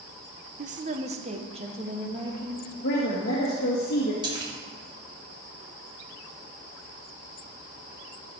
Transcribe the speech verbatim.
This is a mistake, gentlemen Americans. Brethren, let us proceed.